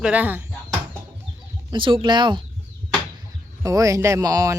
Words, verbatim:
เลยนะฮะมันสุกแล้วโอ้ยได้หมอ